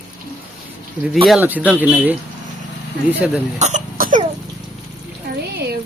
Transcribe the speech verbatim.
ఇది తీయాలి సిద్ధం చిన్నది తీసేద్దాం ఇది